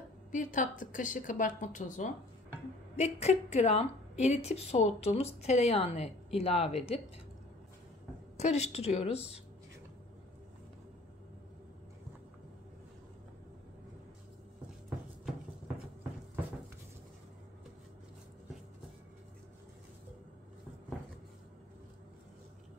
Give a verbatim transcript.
bir tatlı kaşığı kabartma tozu ve kırk gram eritip soğuttuğumuz tereyağını ilave edip karıştırıyoruz.